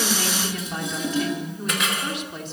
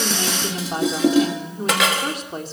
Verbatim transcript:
Nancy and Byron Kane, who in the first place